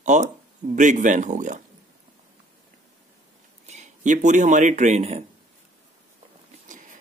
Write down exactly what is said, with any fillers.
और brake van हो गया। ये पूरी हमारी ट्रेन है।